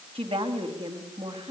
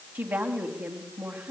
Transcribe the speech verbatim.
She valued him more